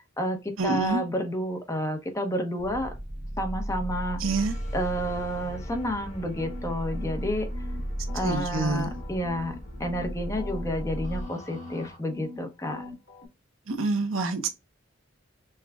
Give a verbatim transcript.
Eee, kita Mhm. berdu eee, kita berdua sama-sama, Iya. eee, senang begitu. Jadi, eee, Setuju. iya, energinya juga jadinya positif begitu, Kak. Mhm, wah j